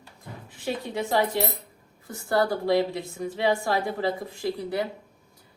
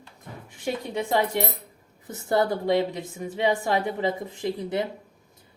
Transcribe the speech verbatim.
Şu şekilde sadece fıstığa da bulayabilirsiniz veya sade bırakıp şu şekilde